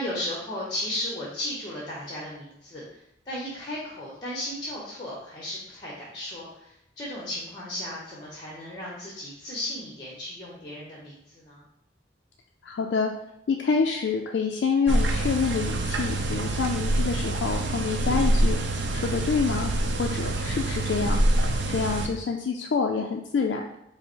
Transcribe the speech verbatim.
有时候其实我记住了大家的名字，但一开口担心叫错，还是不太敢说。这种情况下，怎么才能让自己自信一点去用别人的名字呢？好的，一开始可以先用确认的语气，比如叫名字的时候后面加一句“说的对吗？”或者“是不是这样”，这样就算记错也很自然。